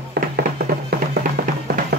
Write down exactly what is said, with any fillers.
(no speech)